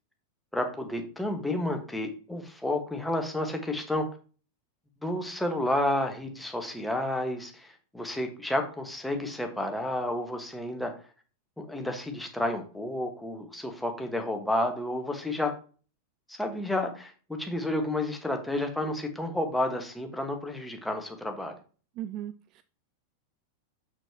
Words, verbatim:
Para poder também manter o foco em relação a essa questão do celular, redes sociais, você já consegue separar ou você ainda ainda se distrai um pouco, o seu foco ainda é roubado ou você já, sabe, já utilizou de algumas estratégias para não ser tão roubado assim, para não prejudicar no seu trabalho? Uhum.